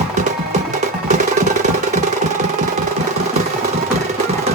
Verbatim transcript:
(no speech)